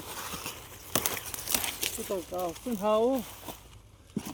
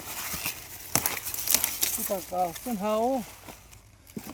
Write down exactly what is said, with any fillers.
Die kan ik af en houden.